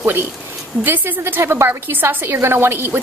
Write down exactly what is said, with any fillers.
woody. This isn't the type of barbecue sauce that you're going to want to eat with